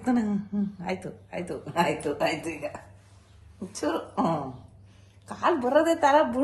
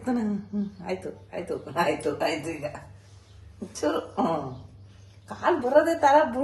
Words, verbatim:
ಹ್ಞೂ ಆಯಿತು ಆಯಿತು ಆಯಿತು ಆಯಿತು ಈಗ ಚೂರು ಹ್ಞೂ ಕಾಲು ಬರೋದೇ ತರ